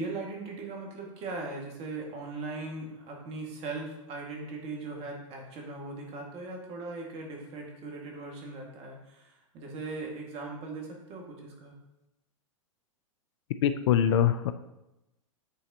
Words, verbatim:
Real identity का मतलब क्या है? जैसे ऑनलाइन अपनी सेल्फ आइडेंटिटी जो है एक्चुअल में वो दिखाते हो, या थोड़ा एक डिफरेंट क्यूरेटेड वर्जन रहता है? जैसे एग्जांपल दे सकते हो कुछ इसका? बिल्कुल।